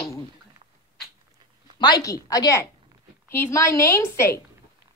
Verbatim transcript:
Mikey, again. He's my namesake.